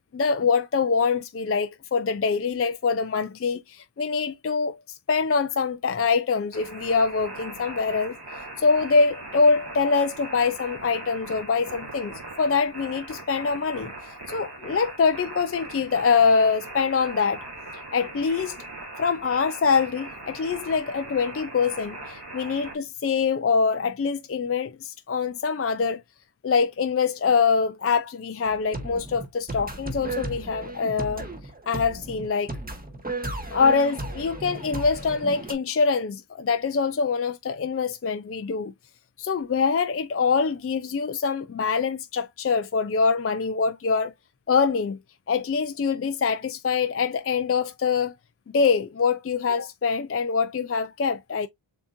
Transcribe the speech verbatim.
the what the wants we like for the daily life, for the monthly we need to spend on some t- items if we are working somewhere else. So they told tell us to buy some items or buy some things. For that we need to spend our money. So let thirty percent keep the uh, spend on that. At least from our salary, at least like a twenty percent we need to save, or at least invest on some other, like invest uh, apps we have, like most of the stockings also we have, uh, I have seen like, or else you can invest on like insurance, that is also one of the investment we do. So where it all gives you some balance structure for your money what you're earning, at least you'll be satisfied at the end of the day what you have spent and what you have kept. I